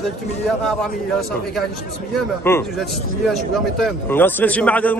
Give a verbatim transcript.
هذا الكميه غابه مية صافي كاع نشبت مية ما جات ست مية شويه ميتين ناس غير شي ما عاد